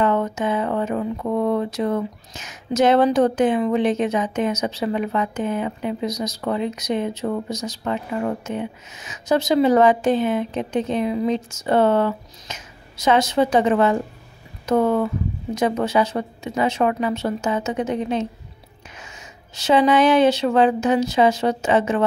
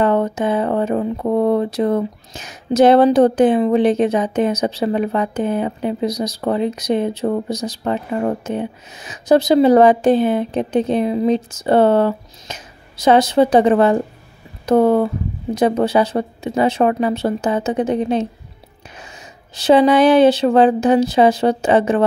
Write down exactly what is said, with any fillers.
होता है और उनको जो जयवंत होते हैं वो लेके जाते हैं, सबसे मिलवाते हैं, अपने बिज़नेस कॉलीग से जो बिज़नेस पार्टनर होते हैं सबसे मिलवाते हैं। कहते कि मीट शाश्वत अग्रवाल। तो जब वो शाश्वत इतना शॉर्ट नाम सुनता है तो कहते कि नहीं, शनाया यशवर्धन शाश्वत अग्रवाल।